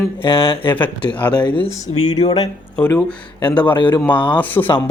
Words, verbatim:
effect, അതായത് വീഡിയോയുടെ ഒരു എന്താ പറയുക ഒരു മാസ് സംഭവം